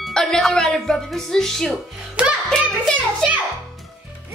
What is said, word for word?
Another round of rock, paper, scissors, shoot. Rock, paper, scissors, shoot!